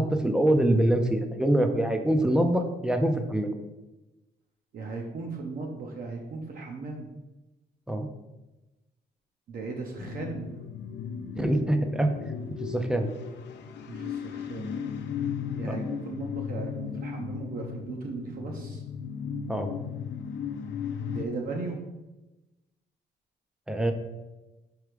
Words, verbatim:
حتى في الأوض اللي بننام فيها، لكنه يا هيكون في المطبخ يا هيكون في الحمام. يا هيكون في المطبخ يا هيكون في الحمام. اه. ده ايه ده، سخان؟ لا مش السخان. مش السخان. يا اه. هيكون في المطبخ يا هيكون في الحمام، وبيبقى في البيوت النظيفة بس. اه. ده ايه ده، بانيو؟ آه.